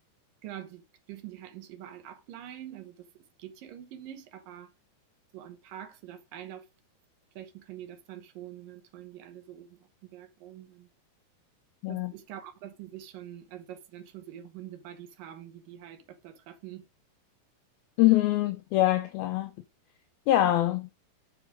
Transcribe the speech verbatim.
Genau, die dürfen die halt nicht überall ableihen, also das ist, geht hier irgendwie nicht, aber so an Parks oder Freilaufflächen können die das dann schon und dann tollen die alle so oben auf dem Berg rum. Und ja. das, ich glaube auch, dass die sich schon, also dass die dann schon so ihre Hunde-Buddies haben, die die halt öfter treffen. Mhm, ja, klar. Ja,